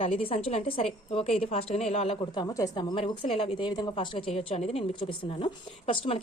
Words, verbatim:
ఇది సంచులు అంటే సరే ఓకే, ఇది ఫాస్ట్గానే ఎలా అలా కుడతామో చేస్తాము. మరి ఉక్సులు ఎలా ఇదే విధంగా ఫాస్ట్గా చేయొచ్చు అనేది నేను మీకు చూపిస్తున్నాను. ఫస్ట్ మనకి